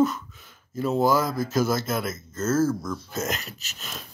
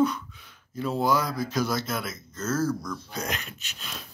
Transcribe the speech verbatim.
You know why? Because I got a Gerber patch.